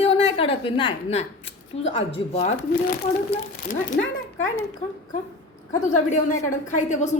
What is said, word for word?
video नाही काढत, नाही नाही तुझं अजिबात व्हिडिओ काढत नाही, नाही नाही काय नाही, खा खा खा तुझा व्हिडिओ नाही काढत, खा इथे बसून